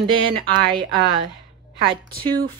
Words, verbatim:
And then I uh, had two